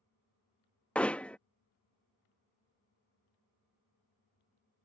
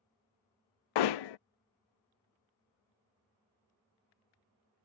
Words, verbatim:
(no speech)